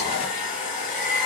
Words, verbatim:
(no speech)